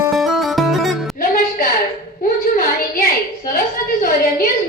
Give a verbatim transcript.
નમસ્કાર, હું છું માહિતી સરસ્વતી સૌર્ય ન્યૂઝ